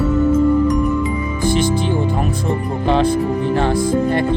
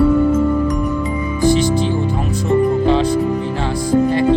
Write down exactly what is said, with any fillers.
সৃষ্টি ও ধ্বংস, প্রকাশ ও বিনাশ একই।